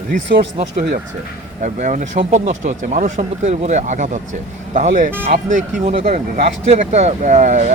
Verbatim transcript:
resource নষ্ট হয়ে যাচ্ছে, মানে সম্পদ নষ্ট হচ্ছে, মানুষ সম্পদের উপরে আঘাত হচ্ছে, তাহলে আপনি কি মনে করেন রাষ্ট্রের একটা